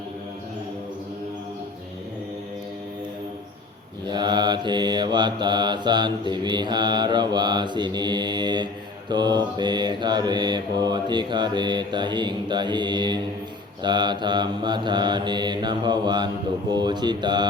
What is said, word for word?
ยาเทวตาสันติวิหารวาสินีโตเปคะเรโพธิคะเรตหิงตหิงตาธรรมธาเนนะภวันตุปูชิตา